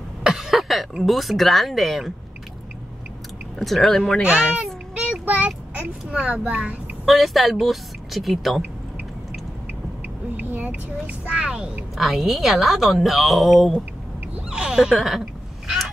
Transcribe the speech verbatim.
Boost Grande. It's an early morning, guys. And big bus and small bus. ¿Dónde está el bus chiquito? Here to the side. Ahí, al lado. No. Yeah.